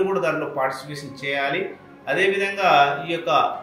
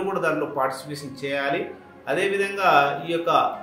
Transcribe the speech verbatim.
కూడా దాంట్లో పార్టిసిపేషన్ చేయాలి. అదేవిధంగా ఈ యొక్క